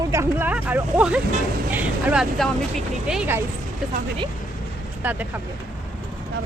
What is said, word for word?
গামলা আৰু আৰু আজি যাওঁ আমি পিকনিক দেই গাইজ পেচাখিনি তাতে খাব